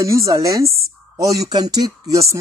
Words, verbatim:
use a lens, or you can take your